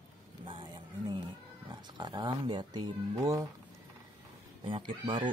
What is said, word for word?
Nah yang ini. Nah sekarang dia timbul penyakit baru